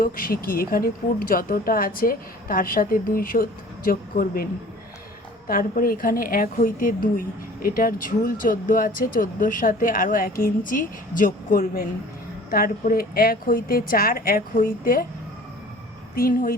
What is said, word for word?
যোগ শিখি। এখানে ফুট যতটা আছে তার সাথে দুইশো যোগ করবেন। তারপরে এখানে এক হইতে দুই, এটার ঝুল চোদ্দো আছে, চোদ্দোর সাথে আরও এক ইঞ্চি যোগ করবেন। তারপরে এক হইতে চার, এক হইতে তিন হইতে